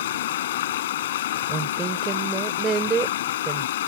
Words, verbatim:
I'm thinking about bandit and